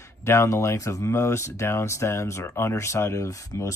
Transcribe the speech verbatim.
down the length of most down stems or underside of most